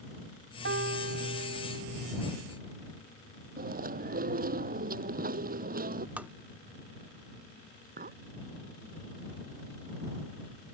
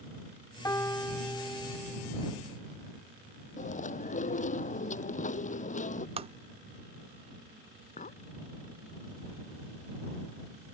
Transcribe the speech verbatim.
(no speech)